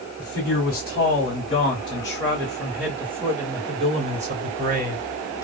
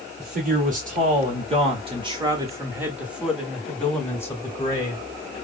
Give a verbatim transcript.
The figure was tall and gaunt and shrouded from head to foot in the habiliments of the grave.